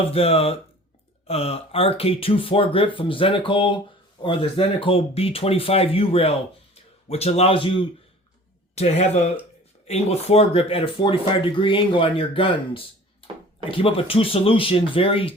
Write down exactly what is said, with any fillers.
the uh, R K two foregrip from Xenoco, or the Xenoco B twenty-five U-Rail, which allows you to have a angled foregrip at a forty-five degree angle on your guns. I came up with two solutions, very